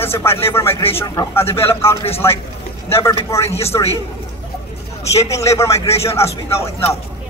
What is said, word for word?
intensified labor migration from undeveloped countries like never before in history, shaping labor migration as we know it now.